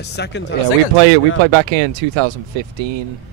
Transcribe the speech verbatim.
Second time. Yeah, we play we played back in two thousand fifteen.